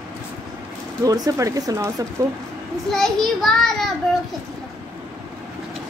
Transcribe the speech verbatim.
जोर से पढ़ के सुनाओ सबको।